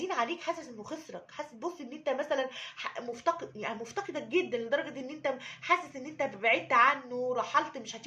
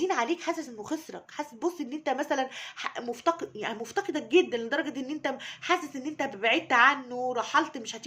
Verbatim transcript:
عليك، حاسس انه خسرك، حاسس بص ان انت مثلا مفتقد، يعني مفتقدك جدا لدرجه ان انت حاسس ان انت بعدت عنه، رحلت، مش هتيجي